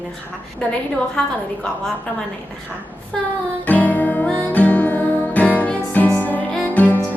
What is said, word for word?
นะคะเดี๋ยวเล่นให้ดูว่าค่ากันเลยดีกว่าว่าประมาณไหนนะคะ